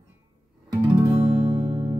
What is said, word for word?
(no speech)